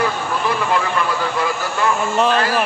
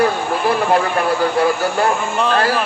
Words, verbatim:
নতুন ভাবে বাংলাদেশ গড়ার জন্য